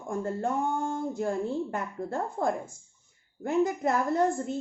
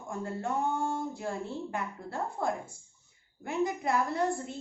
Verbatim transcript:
on the long journey back to the forest. When the travelers reached